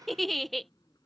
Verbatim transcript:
(no speech)